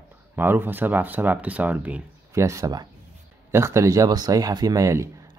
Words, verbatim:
معروفة سبعة في سبعة بتسعة وأربعين، فيها السبعة. اختر الإجابة الصحيحة فيما يلي.